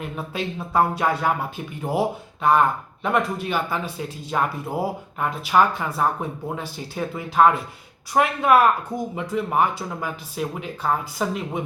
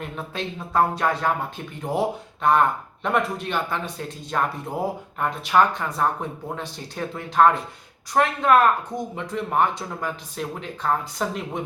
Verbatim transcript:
နှစ်သိန်းနှစ်သောင်းကြားရမှာဖြစ်ပြီးတော့ဒါလက်မှတ်ထိုးကြီးကတန်း၂၀ထိရပြီးတော့ဒါတခြားခံစား권 ဘိုးနက်စ်တွေထည့်သွင်းထားတယ် train ကအခု Madrid မှာ tournament ၁၀ဝတ်တဲ့အခါ၁၂ဝတ်